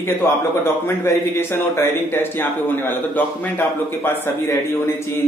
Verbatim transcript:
ठीक है। तो आप लोग का डॉक्यूमेंट वेरिफिकेशन और ड्राइविंग टेस्ट यहाँ पे होने वाला है। तो डॉक्यूमेंट आप लोग के पास सभी रेडी होने चाहिए।